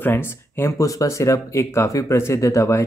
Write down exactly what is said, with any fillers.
friends, Hempushpa syrup एक काफ़ी प्रसिद्ध दवा है